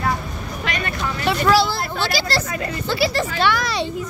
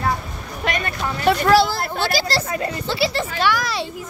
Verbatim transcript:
Yeah. Put in the comments. But bro, look, look at this. Look at this guy. He's